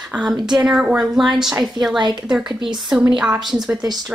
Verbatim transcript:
um, dinner or lunch. I feel like there could be so many options with this dress.